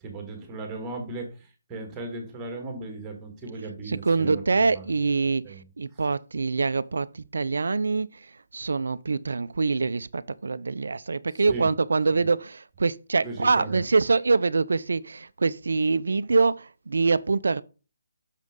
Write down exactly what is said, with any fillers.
tipo dentro l'aeromobile, per entrare dentro l'aeromobile ti serve un tipo di abilitazione Secondo te particolare. i, Sì. i porti, gli aeroporti italiani sono più tranquilli rispetto a quello degli esteri? Perché io Sì, quando, quando sì, vedo questi, cioè qua, nel decisamente. senso, io vedo questi, questi video di appunto